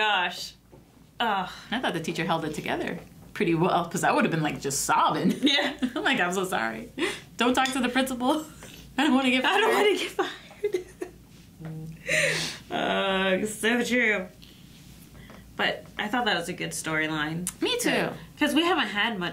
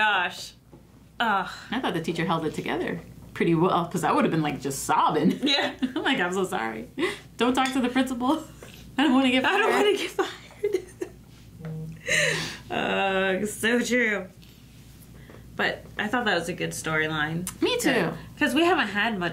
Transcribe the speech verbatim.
Gosh. Ugh. I thought the teacher held it together pretty well, because I would have been like just sobbing. Yeah. I'm like, I'm so sorry. Don't talk to the principal. I don't want to get fired. I don't want to get fired. uh, so true. But I thought that was a good storyline. Me too. Because we haven't had much